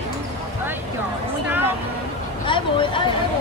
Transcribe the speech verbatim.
Ê, trời ơi, sao? Ê, Bùi, ê, ê, Bùi.